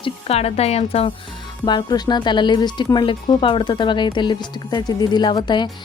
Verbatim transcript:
Lipstick काढत आहे आमचा बाळकृष्ण. त्याला लिपस्टिक म्हणले खूप आवडतं. तर बघा इथे लिपस्टिक त्याची दीदी लावत आहे.